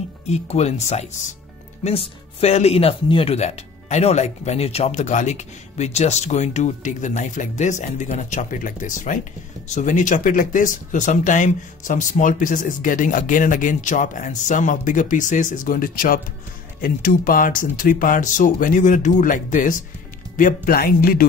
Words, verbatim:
equal in size, means fairly enough near to that. I know, like when you chop the garlic, we're just going to take the knife like this and we're gonna chop it like this, right? So when you chop it like this, so sometime some small pieces is getting again and again chopped, and some of bigger pieces is going to chop in two parts and three parts. So when you're going to do like this, we are blindly doing